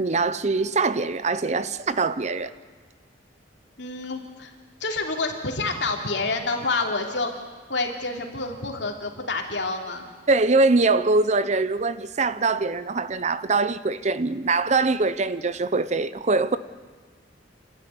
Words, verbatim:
你要去吓别人，而且要吓到别人。嗯，就是如果不吓倒别人的话，我就会就是不不合格不达标嘛。对，因为你有工作证，如果你吓不到别人的话，就拿不到厉鬼证。你拿不到厉鬼证，你就是会非会会。